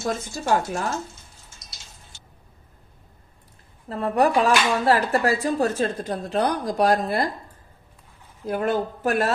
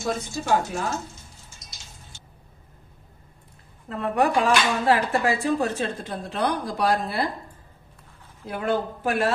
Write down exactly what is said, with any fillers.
பொரிச்சிட்டு பார்க்கலாம். நம்ம இப்போ பலாப்பழம் வந்து அடுத்த பேட்சும் பொரிச்சு எடுத்துட்டு வந்துட்டோம். இங்க பாருங்க எவ்வளவு உப்பெல்லாம்